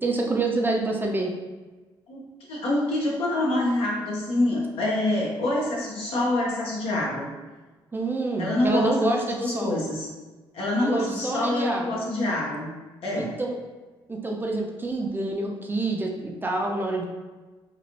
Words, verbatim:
Tem essa curiosidade pra saber? Que o que de quando ela morre rápido, assim, eh, ou é excesso de sol ou é excesso de água. Ela Hum, não ela não gosta das gosta de duas sol. coisas. Ela não Nem gosta de de sol sol nem e de ela não água. gosta de água. É. Então então, por exemplo, quem ganha orquídea e tal, na hora de